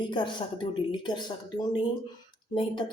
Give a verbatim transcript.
ਵੀ ਕਰ ਸਕਦੇ ਹੋ, ਡੇਲੀ ਕਰ ਸਕਦੇ ਹੋ। ਨਹੀਂ ਨਹੀਂ ਤਾਂ